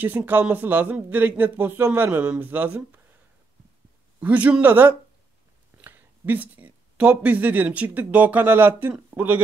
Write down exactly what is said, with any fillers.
kesin kalması lazım. Direkt net pozisyon vermememiz lazım. Hücumda da biz top bizde diyelim. Çıktık Doğukan Alaaddin. Burada